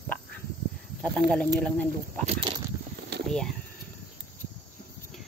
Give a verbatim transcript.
lupa. Tatanggalan nyo lang ng lupa. Ayan.